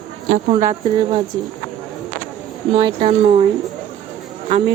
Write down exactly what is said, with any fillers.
এখন রাত্রের বাজে নয়টা নয়। আমি